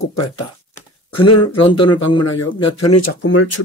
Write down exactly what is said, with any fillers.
국가였다. 그는 런던을 방문하여 몇 편의 작품을 출